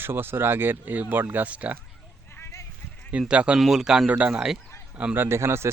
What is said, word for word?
একশো বছর আগের এই বট গাছটা, কিন্তু এখন মূল কাণ্ডটা নাই। আমরা দেখানোর চেষ্টা